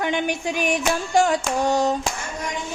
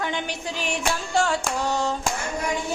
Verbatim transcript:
મિશ્રી જમતો તો